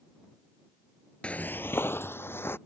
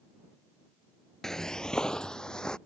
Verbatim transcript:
(no speech)